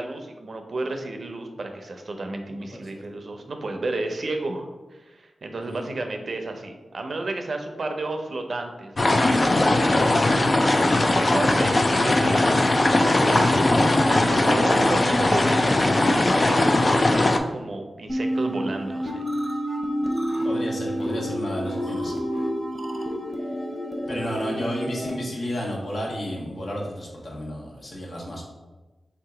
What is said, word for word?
luz y como no puedes recibir luz para que seas totalmente invisible y los ojos no puedes ver, eres ciego. Entonces básicamente es así, a menos de que sea su par de ojos flotantes. Como insectos volando, no sé. Podría ser, podría ser una de las opciones. Pero no, no, yo invisibilidad no, volar y volar o transportarme, no, serían las más